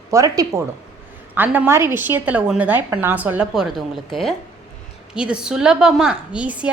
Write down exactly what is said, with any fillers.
புரட்டி போடும். அந்த மாதிரி விஷயத்தில் ஒன்று தான் இப்போ நான் சொல்ல போகிறது உங்களுக்கு. இது சுலபமாக ஈஸியாக